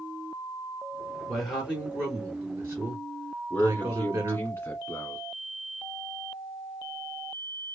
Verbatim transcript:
Why, having grumbled a little, Where I have got a you better... obtained that blouse?